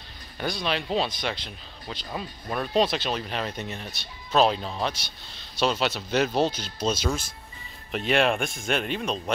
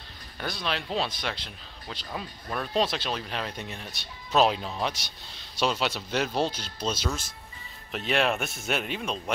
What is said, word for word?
And this is not even the pull-on section, which I'm wondering if the pull-on section will even have anything in it. Probably not. So I'm going to find some vid voltage blisters. But yeah, this is it. And even the